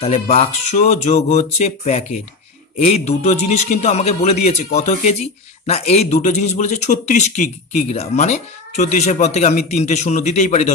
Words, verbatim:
তাহলে বাক্স যোগ হচ্ছে প্যাকেট, এই দুটো জিনিস কিন্তু আমাকে বলে দিয়েছে কত কেজি না, এই দুটো জিনিস বলেছে ছত্রিশ কিগ্রা, মানে ছত্রিশের পর থেকে আমি তিনটে শূন্য দিতেই পারি।